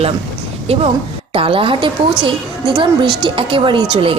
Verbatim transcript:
এবং টালাহাটে পৌঁছেই দেখলাম বৃষ্টি একেবারেই চলে গেছে।